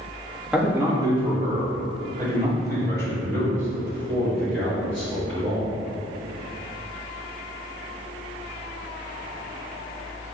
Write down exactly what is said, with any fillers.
Had it not been for her, I do not think I should have noticed that the floor of the gallery sloped at all.